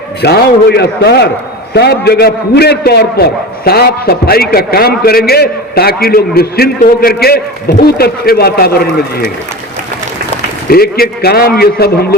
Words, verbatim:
गांव हो या शहर, सब जगह पूरे तौर पर साफ सफाई का काम करेंगे ताकि लोग निश्चिंत होकर के बहुत अच्छे वातावरण में जिएंगे। एक एक काम ये सब हम लोग